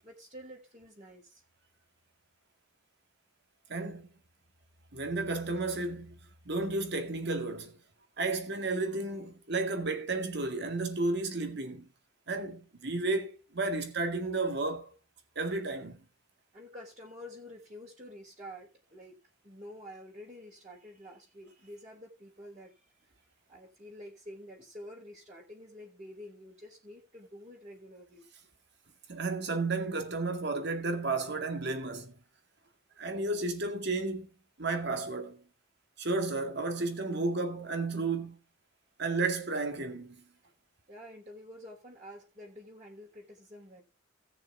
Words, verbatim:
but still it feels nice. And when the customer said, don't use technical words, I explain everything like a bedtime story and the story is sleeping. And we wake by restarting the work every time. And customers who refuse to restart, like, no, I already restarted last week. These are the people that I feel like saying that, sir, restarting is like bathing. You just need to do it regularly. And sometimes customer forget their password and blame us. And your system changed my password. Sure, sir. Our system woke up and threw, and let's prank him. Yeah, interviewers often ask that, do you handle criticism well?